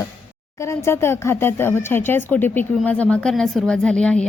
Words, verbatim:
शेतकऱ्यांच्या खात्यात शेहेचाळीस कोटी पीक विमा जमा करण्यास सुरुवात झाली आहे.